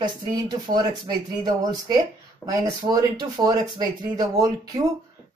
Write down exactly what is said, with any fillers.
plus three into four x by three the whole square minus four into four x by three the whole cube